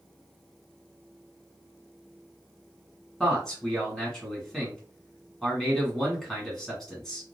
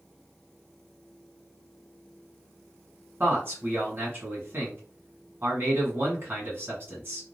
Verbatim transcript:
Thoughts, we all naturally think, are made of one kind of substance,